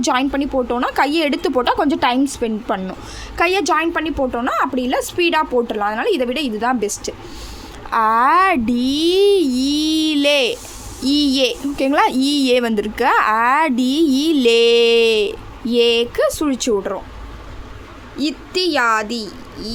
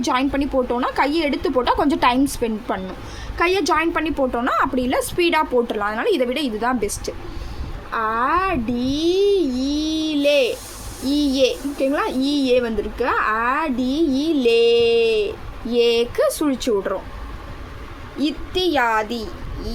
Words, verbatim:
Join பண்ணி போட்டோன்னா கையை எடுத்து போட்டால் கொஞ்சம் டைம் ஸ்பெண்ட் பண்ணணும். கையை ஜாயின் பண்ணி போட்டோன்னா அப்படி இல்லை, ஸ்பீடாக போட்டுடலாம். அதனால் இதை விட இதுதான் பெஸ்ட்டு. ஆ டி ஈலே ஈஏ ஓகேங்களா, ஈஏ வந்திருக்கு. ஆ டி ஈலே ஏக்கு சுழிச்சு விட்றோம். இத்தியாதி